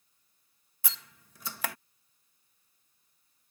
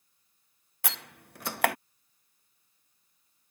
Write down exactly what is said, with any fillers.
(no speech)